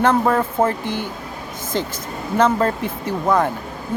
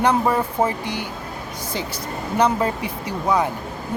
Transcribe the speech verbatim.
number forty-six, number fifty-one,